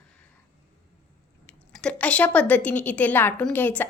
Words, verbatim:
तर अशा पद्धतीने इथे लाटून घ्यायचं